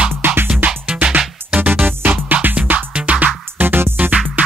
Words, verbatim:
(no speech)